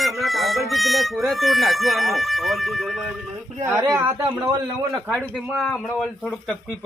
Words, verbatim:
હમણાં કાગળથી પેલા સોરે તોડ નાખ્યું આનું. અરે આ તો હમણાં ઓલ નવો નખાડ્યું તેમાં હમણાં ઓલ થોડુંક ટપકી